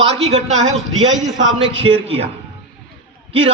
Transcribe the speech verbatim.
बार की घटना है, उस डीआईजी साहब ने शेयर किया कि